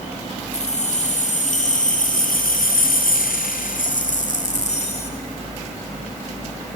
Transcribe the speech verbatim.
(no speech)